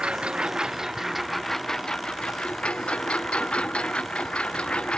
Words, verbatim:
(no speech)